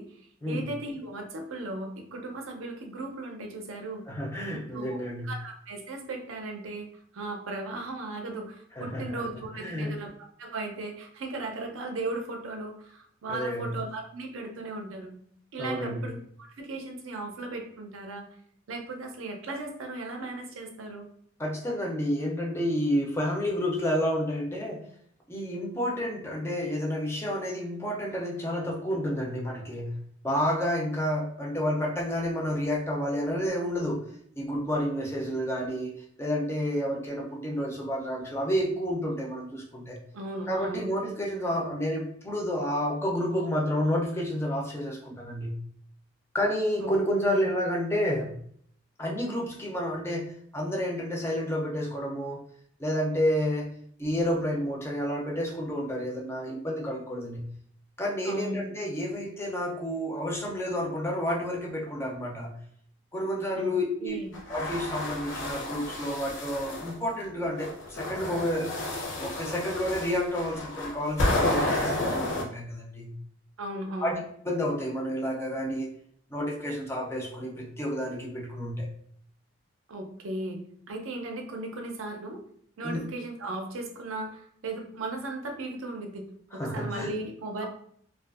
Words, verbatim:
హ్మ్. ఏదైతే ఈ వాట్సాపుల్లో ఈ కుటుంబ సభ్యులకి గ్రూపులుంటాయి చూసారు? నిజంగా అండి. ఒక్క మెసేజ్ పెట్టానంటే ఆ ప్రవాహం ఆగదు. పుట్టినరోజు లేదంటే ఏదైనా పండగ అయితే ఇంక రకరకాల దేవుడి ఫోటోలు, వాళ్ళ అదే అండి. ఫోటోలు అన్నీ పెడుతూనే ఉంటారు. అవునండి. ఇలాంటప్పుడు నోటిఫికేషన్స్‌ని ఆఫ్‌లో పెట్టుకుంటారా? లేకపోతే అసలు ఎట్లా చేస్తారు? ఎలా మేనేజ్ చేస్తారు? ఖచ్చితంగా అండి. ఏంటంటే ఈ ఫ్యామిలీ గ్రూప్స్‌లో ఎలా ఉంటాయంటే, ఈ ఇంపార్టెంట్ అంటే ఏదైనా విషయం అనేది ఇంపార్టెంట్ అనేది చాలా తక్కువుంటుందండి మనకి. బాగా ఇంకా అంటే వాళ్ళు పెట్టంగానే మనం రియాక్ట్ అవ్వాలి అనేది ఏముండదు. ఈ గుడ్ మార్నింగ్ మెసేజ్‌లు గానీ, లేదంటే ఎవరికైనా పుట్టినరోజు శుభాకాంక్షలు అవే ఎక్కువుంటుంటాయి మనం చూసుకుంటే. అవును. కాబట్టి అవును. నోటిఫికేషన్స్ ఆహ్, నేనెప్పుడు ద ఆ ఒక్క గ్రూప్‌కి మాత్రం నోటిఫికేషన్స్ ఆఫ్ చేసేసుకుంటానండి. కానీ కొన్ని కొన్ని ఓకే. సార్లు ఎలాగంటే అన్ని గ్రూప్స్‌కి మనం అంటే అందరేంటంటే సైలెంట్‌లో పెట్టేసుకోవడము, లేదంటే ఈ ఏరోప్లేన్ మోడ్స్ అని అలా పెట్టేసుకుంటూ ఉంటారు. ఏదన్నా ఇబ్బంది కలగకూడదని. కానీ అవును. నేనేంటంటే ఏవైతే నాకు అవసరం లేదు అనుకుంటానో వాటి వరకే పెట్టుకుంటాననమాట. కొన్ని కొన్ని సార్లు ఈ ఓకే. ఆఫీస్ సంబంధించిన గ్రూప్స్‌లో వాటిలో ఇంపార్టెంట్‌గా అంటే సెకండ్‌కి ఒక ఒక్క సెకండ్‌లోనే రియాక్ట్ అవ్వాల్సిన కొన్ని కాల్స్ ఉంటుంటాయి కదండీ! అవును. అవును. వాటికి ఇబ్బందవుతాయి. మనం ఇలాగ గాని నోటిఫికేషన్స్ ఆపేసుకొని ప్రతి ఒక్క దానికి పెట్టుకొనుంటే. ఓకే. అయితే ఏంటంటే కొన్ని కొన్ని సార్లు హ్మ్. నోటిఫికేషన్స్ ఆఫ్ చేసుకున్నా, లేదా మనసంతా పీకుతూ ఉండిద్ది. ఒకసారి మళ్ళీ మొబైల్